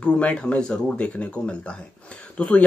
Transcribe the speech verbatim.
Improvement हमें जरूर देखने को मिलता है। दोस्तों